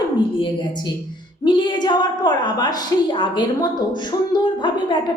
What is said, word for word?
মিলিয়ে গেছে। মিলিয়ে যাওয়ার পর আবার সেই আগের মতো সুন্দরভাবে ব্যাটার